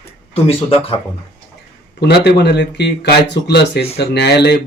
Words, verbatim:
तुम्ही सुद्धा खाकून. पुन्हा ते म्हणालेत की काय चुकलं असेल तर न्यायालय